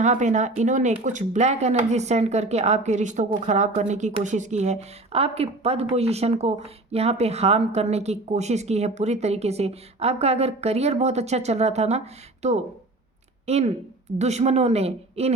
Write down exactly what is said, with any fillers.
यहाँ पे ना इन्होंने कुछ ब्लैक एनर्जी सेंड करके आपके रिश्तों को ख़राब करने की कोशिश की है, आपकी पद पोजीशन को यहाँ पे हार्म करने की कोशिश की है पूरी तरीके से। आपका अगर करियर बहुत अच्छा चल रहा था ना, तो इन दुश्मनों ने, इन